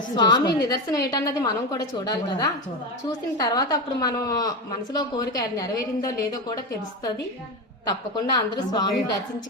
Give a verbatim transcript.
స్వామి నిదర్శనం ఏంటన్నది మనం కూడా చూడాలి కదా. చూసిన తర్వాత అప్పుడు మనం మనసులో కోరిక నెరవేరిందో లేదో కూడా తెలుస్తుంది. తప్పకుండా అందరూ స్వామిని దర్శించి